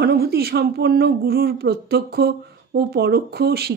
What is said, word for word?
অনুভূতি সম্পন্ন গুরুর প্রত্যক্ষ ও পরোক্ষ